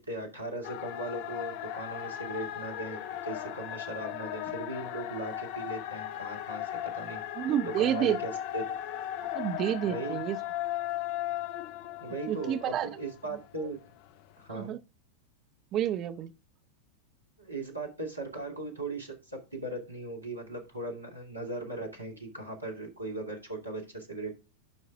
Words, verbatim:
ते अठारह से कम वालों को दुकानों में सिगरेट ना दें, इक्कीस से कम में शराब ना दें, फिर भी लोग ला के पी लेते हैं, कहाँ-कहाँ से पता नहीं मतलब दे दे दुकानवाले कैसे दे मतलब दे देते वही हैं ये वही तो क्योंकि पता अब है इस बात पे हाँ, हाँ, हाँ, बोलिए, बोलिए, आप बोलिए। इस बात पे सरकार को भी थोड़ी श सख्ती बरतनी होगी मतलब थोड़ा न नज़र में रखें कि कहाँ पर कोई अगर छोटा बच्चा सिगरेट